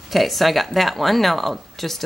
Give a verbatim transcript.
Okay, so I got that one. Now I'll just